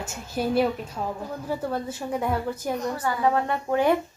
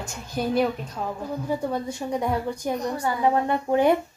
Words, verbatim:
আচ্ছা খেয়ে নিয়ে ওকে খাওয়াবো। বন্ধুরা তোমাদের সঙ্গে দেখা করছি একদম রান্না বান্না করে